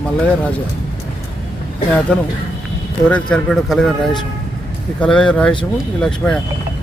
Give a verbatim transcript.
మల్లయ్య రాజా అతను ఎవరైతే చనిపోయాడో కలవేరు రాయేశం, ఈ కలవేరు రాయేశము ఈ లక్ష్మయ్య